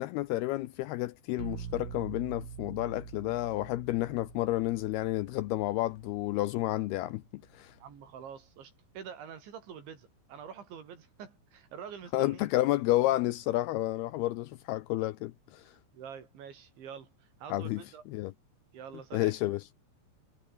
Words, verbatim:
احنا تقريبا في حاجات كتير مشتركة ما بيننا في موضوع الأكل ده، وأحب إن احنا في مرة ننزل يعني نتغدى مع بعض، والعزومة عندي يا عم. يا عم خلاص قشطة. ايه ده، انا نسيت اطلب البيتزا، انا اروح اطلب البيتزا. الراجل انت مستنيني. كلامك جوعني الصراحة، أنا أروح برضه أشوف حاجة كلها كده. طيب ماشي يلا، هطلب حبيبي البيتزا. يلا. يلا سلام. ايش يا باشا.